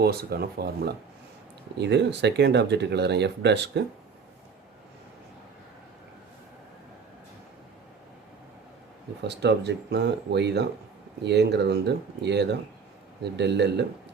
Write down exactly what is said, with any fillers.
ஃபோர்ஸுக்கான formula. இது second ஆப்ஜெக்ட்டுக்கு எழுதுகிறேன். F டேஷ்க்கு first ஆப்ஜெக்ட்னா Y தான், ஏங்கிறது வந்து ஏ தான், இது டெல் எல்,